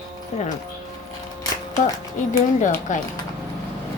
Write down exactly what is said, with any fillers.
ഇപ്പോൾ ഇതും ലോക്കായി.